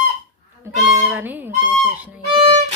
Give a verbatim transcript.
ఇంకా లేవని ఇంకేసేసిన.